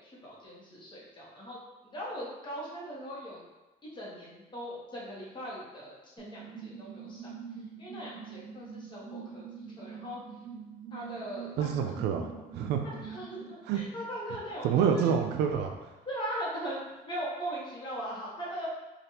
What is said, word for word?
去保健室睡觉。然后你知道我高三的时候有一整年都整个礼拜五的前两节都没有上，因为那两节课是生活科技课，然后他的那是什么课啊？他上课内容怎么会有这就是种课啊？他很很没有莫名其妙吧？好，他那个